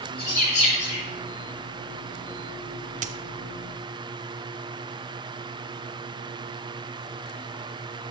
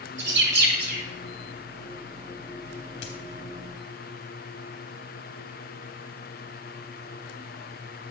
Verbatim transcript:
(no speech)